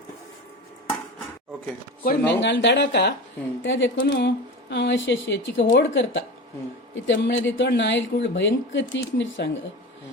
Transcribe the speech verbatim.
कोण बेंगाल धाडाका त्या देखून अशें चिक व्हड करता त्यामुळे तो नायल कुळ भयंकर तीख मिरसांग